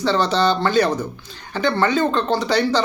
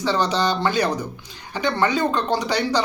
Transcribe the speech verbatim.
తర్వాత మళ్ళీ అవ్వదు. అంటే మళ్ళీ ఒక కొంత టైం తర్వాత